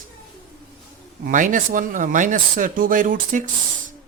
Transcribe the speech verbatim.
minus one uh, minus uh, two by root six